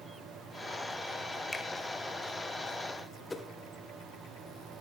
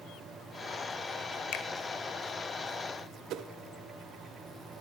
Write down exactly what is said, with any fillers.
(no speech)